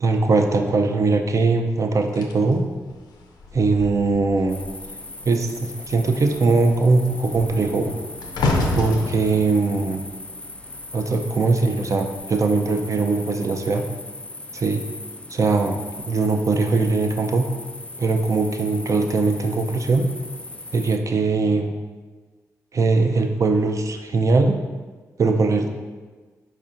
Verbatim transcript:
Tal cual, tal cual. Mira que aparte de todo, em, pues siento que es como, como un poco complejo porque, em, o sea, ¿cómo decirlo? O sea, yo también prefiero mil veces la ciudad, ¿sí? O sea, yo no podría vivir en el campo, pero como que relativamente en conclusión, diría que, que el pueblo es genial, pero por el